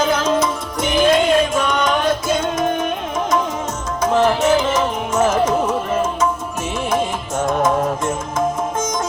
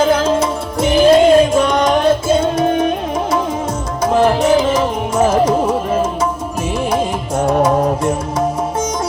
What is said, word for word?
మధురం నీ కావ్యం